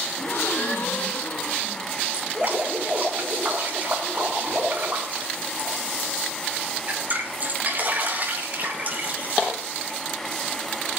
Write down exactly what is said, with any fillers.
(no speech)